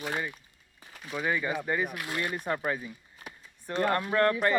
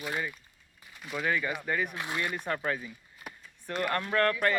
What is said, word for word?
গজারি গজারি গাছ, that is really surprising. So আমরা প্রায়